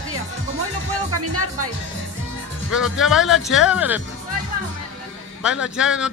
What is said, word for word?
Pero como hoy no puedo caminar, bailo. Pero usted baila chévere. Baila chévere. No